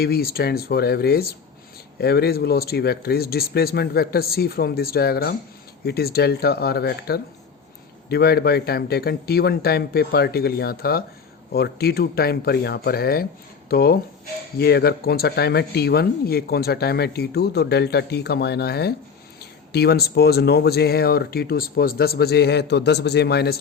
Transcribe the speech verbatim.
A V stands for average. Average velocity vector is displacement vector. See from this diagram, it is delta r vector divided by time taken. T one time पे particle यहाँ था और T to time पर यहाँ पर है, तो ये अगर कौन सा टाइम है T वन, ये कौन सा टाइम है T टू, तो डेल्टा T का मायना है T वन सपोज नौ बजे है और T टू सपोज दस बजे है, तो दस बजे माइनस